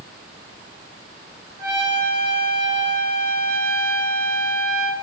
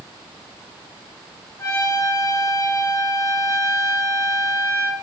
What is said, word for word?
(no speech)